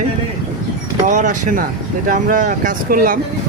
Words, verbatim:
পাওয়ার আসে না, এটা আমরা কাজ করলাম।